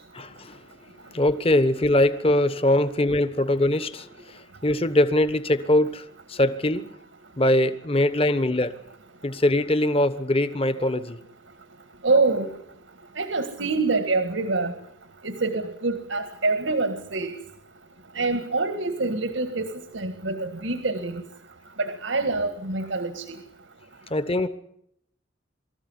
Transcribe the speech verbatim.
Okay, if you like uh, strong female protagonists, you should definitely check out Circle by Madeline Miller. It's a retelling of Greek mythology. Oh, I have seen that everywhere. Is it as good as everyone says? I am always a little hesitant with the retellings, but I love mythology. I think